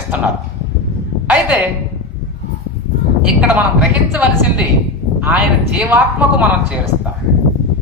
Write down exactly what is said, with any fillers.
ఇస్తున్నారు. అయితే ఇక్కడ మనం గ్రహించవలసింది ఆయన జీవాత్మకు మనం చేరుస్తాం.